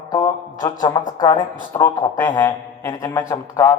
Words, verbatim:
तो जो चमत्कारिक स्रोत होते हैं, जिनमें चमत्कार